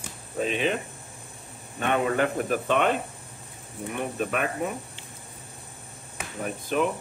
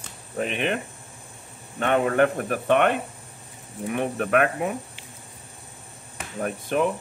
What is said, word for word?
right here. Now we're left with the thigh. Remove the backbone, like so.